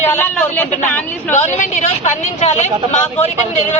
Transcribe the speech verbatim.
Government ఈ రోజు స్పందించాలి, మా కోరికను నెరవేర్చాలి.